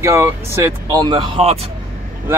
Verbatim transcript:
Go sit on the hot